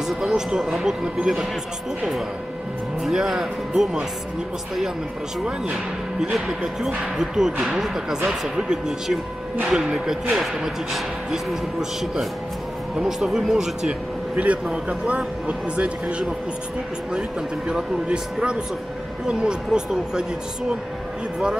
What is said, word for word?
Из-за того, что работа на пилетах узкостоповая, для дома с непостоянным проживанием пилетный котел в итоге может оказаться выгоднее, чем угольный котел автоматически. Здесь нужно просто считать. Потому что вы можете пилетного котла вот из-за этих режимов пуск-стоп установить там температуру десять градусов, и он может просто уходить в сон и два раза